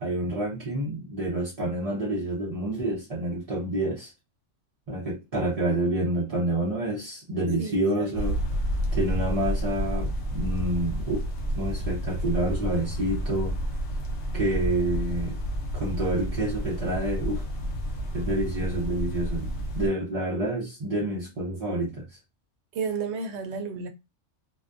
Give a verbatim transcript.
hay un ranking de los panes más deliciosos del mundo y está en el top diez. Para que, para que vayas viendo, el pan de bono es Sí, claro. delicioso, tiene una masa mm, uf, muy espectacular, suavecito, que con todo el queso que trae, uf, es delicioso, es delicioso. De, la verdad es de mis cosas favoritas. ¿Y dónde me dejas la lula?